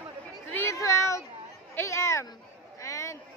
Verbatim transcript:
three twelve A M and